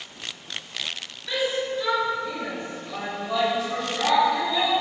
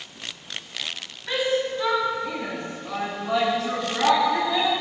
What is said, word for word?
Penis, I'd like to rock you out.